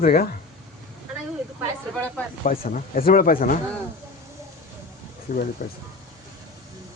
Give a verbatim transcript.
ಪಾಯಸನಾ ಹೆಸರುಬೇಳೆ ಪಾಯಸನಾ ಹೆಸರುಬೇಳೆ ಪಾಯಸ